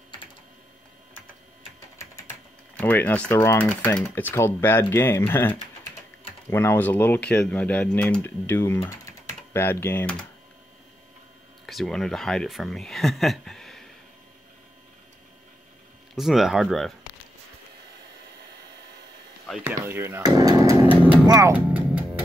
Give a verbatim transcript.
Oh wait, that's the wrong thing. It's called Bad Game. When I was a little kid, my dad named Doom Bad Game because he wanted to hide it from me. Listen to that hard drive. Oh, you can't really hear it now. Wow!